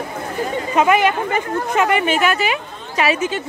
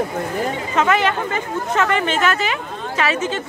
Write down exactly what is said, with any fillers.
সবাই এখন বেশ উৎসবের মেজাজে চারিদিকে